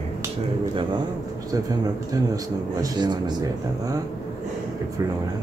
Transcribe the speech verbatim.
그래서 여기다가 흡수의 팽을 쿠테니어스 너브가 주행하는 데에다가 이렇게 블록을 하는